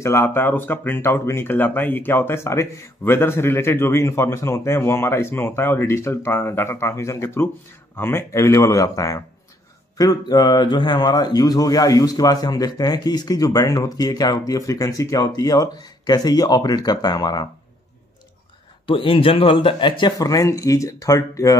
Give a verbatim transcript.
चलाता है और उसका प्रिंट आउट भी निकल जाता है। ये क्या होता है, सारे वेदर से रिलेटेड जो भी इंफॉर्मेशन होते हैं वो हमारा इसमें होता है और डिजिटल डाटा ट्रांसमिशन के थ्रू हमें अवेलेबल हो जाता है। फिर जो है हमारा यूज हो गया। यूज के बाद से हम देखते हैं कि इसकी जो बैंड होती है क्या होती है, फ्रीक्वेंसी क्या होती है और कैसे ये ऑपरेट करता है हमारा। तो in general the H F range is